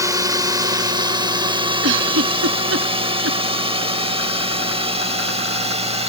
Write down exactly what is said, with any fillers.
(no speech)